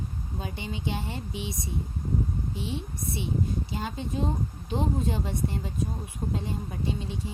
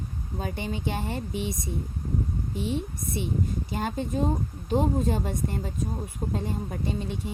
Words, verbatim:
बटे में क्या है, बी सी, बी सी। यहाँ पे जो दो भुजा बचते हैं बच्चों उसको पहले हम बटे में लिखेंगे।